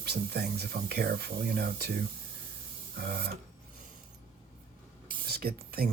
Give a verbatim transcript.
some things if I'm careful, you know, to uh, just get things